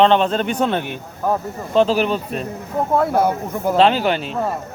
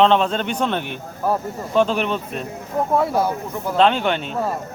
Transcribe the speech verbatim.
বাজারে বিছন নাকি? কত করে বলছে? দামি কয়নি।